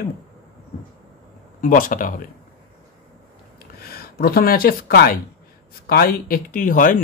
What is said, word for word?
বসাতে হবে। প্রথমে আছে স্কাই। স্কাই একটি হয়